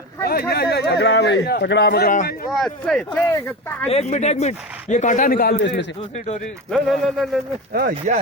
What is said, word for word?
पकड़ा भाई, पकड़ा पकड़ा। एक मिनट एक मिनट, ये कांटा निकाल दो इसमें से। दूसरी डोरी।